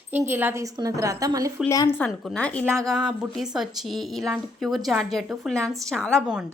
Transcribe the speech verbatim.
ఇంక ఇలా తీసుకున్న తర్వాత మళ్ళీ ఫుల్ హ్యాండ్స్ అనుకున్నా. ఇలాగా బుటీస్ వచ్చి ఇలాంటి ప్యూర్ జార్జెట్ ఫుల్ హ్యాండ్స్ చాలా బాగుంటాయి.